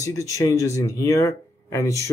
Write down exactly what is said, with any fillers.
See the changes in here, and it shows